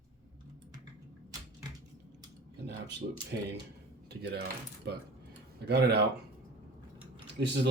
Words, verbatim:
an absolute pain to get out, but I got it out. This is